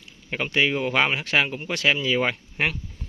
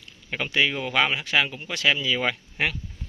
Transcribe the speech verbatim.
Công ty Global Farm Hắc Sơn cũng có xem nhiều rồi ha.